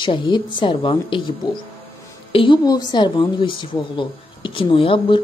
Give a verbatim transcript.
Şəhid Sərvan Eyyubov. Eyyubov Sərvan Yusif oğlu iki noyabr